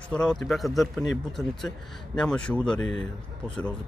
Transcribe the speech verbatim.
Що работи бяха дърпани и бутаници, нямаше удари по-сериозни.